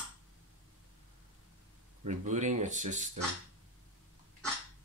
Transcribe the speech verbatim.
rebooting its system.